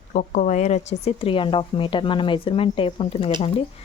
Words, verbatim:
ఒక్క వైర్ వచ్చేసి three and half metre. మన మెజర్మెంట్ టేప్ ఉంటుంది కదండి,